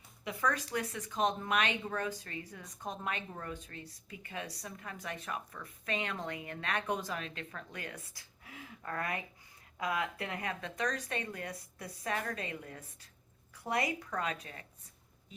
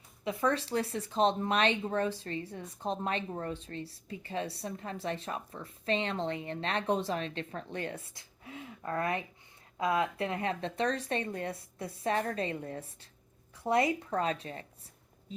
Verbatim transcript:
The first list is called My Groceries. It's called My Groceries because sometimes I shop for family, and that goes on a different list. All right. Uh, then I have the Thursday list, the Saturday list, clay projects,